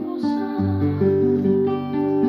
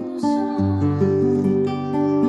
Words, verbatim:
(no speech)